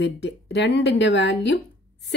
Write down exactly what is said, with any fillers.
z രണ്ടിന്റെ value